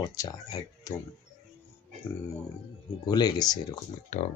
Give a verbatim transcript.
পচা একদম গলে গেছে এরকম একটা